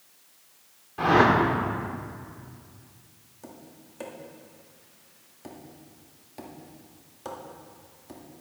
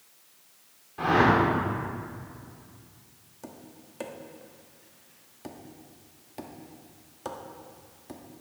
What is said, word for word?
(no speech)